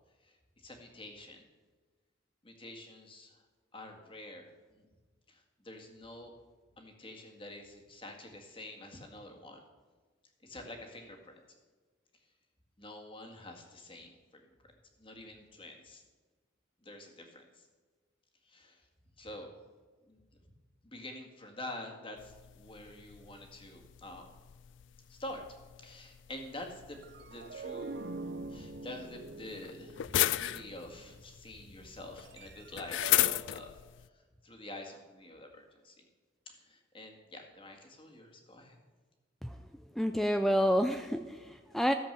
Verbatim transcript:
It's a mutation. Mutations are rare. There is no a mutation that is exactly the same as another one. It's not like a fingerprint. No one has the same fingerprint, not even twins. There's a difference. So, beginning from that, that's where you wanted to um, start, and that's the the true that's the, the beauty of seeing yourself in a good light through the, through the eyes of the neurodivergency. And yeah, the mic is all yours. Go ahead. Okay, well, I